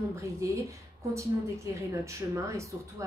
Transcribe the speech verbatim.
briller, continuons d'éclairer notre chemin et surtout